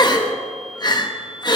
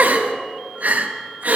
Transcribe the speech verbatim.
(no speech)